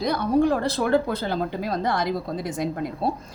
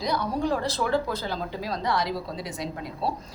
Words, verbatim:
அவங்களோட ஷோல்டர் போர்ஷனில் மட்டுமே வந்து ஆரி ஒர்க் வந்து டிசைன் பண்ணியிருக்கோம்.